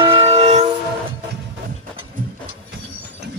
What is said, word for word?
(no speech)